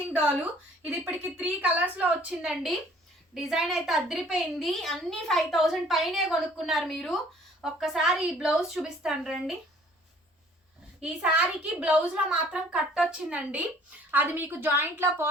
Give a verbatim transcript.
డాలు ఇది ఇప్పటికి three colours లో వచ్చిందండి. డిజైన్ అయితే అదిరిపోయింది. అన్ని ఫైవ్ థౌజండ్ పైనే కొనుక్కున్నారు మీరు. ఒక్కసారి ఈ బ్లౌజ్ చూపిస్తాను రండి. ఈ శారీకి బ్లౌజ్ లో మాత్రం కట్ వచ్చిందండి, అది మీకు జాయింట్ లో